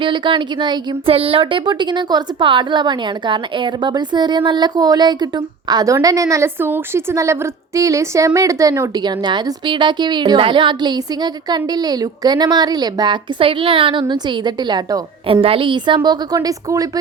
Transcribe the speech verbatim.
വീഡിയോയിൽ കാണിക്കുന്നതായിരിക്കും. Sello tape ഒട്ടിക്കുന്നത് കുറച്ച് പാടുള്ള പണിയാണ്. കാരണം എയർ ബബിൾസ് കയറിയ നല്ല കോലായി കിട്ടും. അതുകൊണ്ട് തന്നെ നല്ല സൂക്ഷിച്ച് നല്ല വൃത്തിയിൽ ക്ഷമയെടുത്ത് തന്നെ ഒട്ടിക്കണം. ഞാനൊരു സ്പീഡാക്കിയ വീഡിയോ. എന്തായാലും ആ ഗ്ലേസിംഗ് ഒക്കെ കണ്ടില്ലേ, ലുക്ക് തന്നെ മാറിയില്ലേ. ബാക്ക് സൈഡിൽ ഞാനൊന്നും ചെയ്തിട്ടില്ല കേട്ടോ. എന്തായാലും ഈ സംഭവമൊക്കെ കൊണ്ട് സ്കൂളിൽ